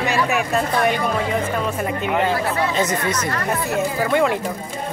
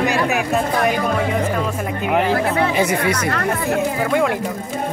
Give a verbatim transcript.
Tanto él como yo estamos en la actividad. Es difícil. Así es, pero muy bonito.